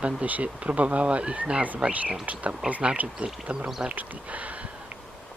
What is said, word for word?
będę się próbowała ich nazwać tam, czy tam oznaczyć te, te mróweczki.